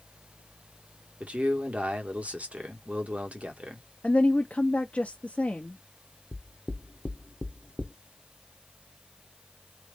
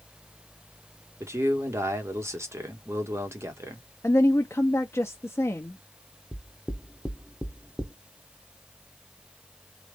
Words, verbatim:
But you and I, little sister, will dwell together. And then he would come back just the same.